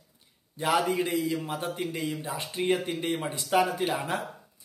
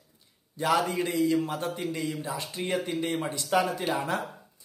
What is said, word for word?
ജാതിയുടെയും മതത്തിൻ്റെയും രാഷ്ട്രീയത്തിൻ്റെയും അടിസ്ഥാനത്തിലാണ്